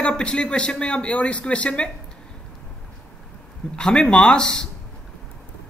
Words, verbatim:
पिछले क्वेश्चन में अब और इस क्वेश्चन में हमें मास